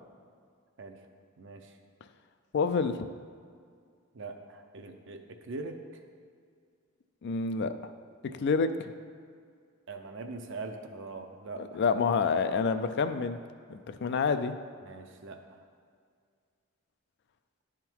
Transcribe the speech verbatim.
حلو ماشي. وافل. لا. اكليريك. مم، لا. اكليريك. ما انا يا ابني سألت اه لا. لا، ما هو انا بخمن. التخمين عادي. ماشي لا.